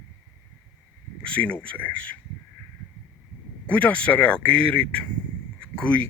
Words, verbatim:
sinu sees. kuidas sa reageerid kõik